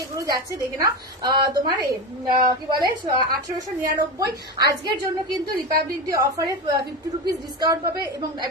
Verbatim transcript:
এগুলো যাচ্ছে দেখে নাও তোমার কি বলে আঠারোশো নিরানব্বই। আজকের জন্য কিন্তু রিপাবলিক ডে অফারে ফিফটি রুপিস ডিসকাউন্ট পাবে এবং